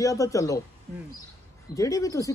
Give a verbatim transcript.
या तो चलो ਜਿਹੜੀ ਵੀ ਤੁਸੀਂ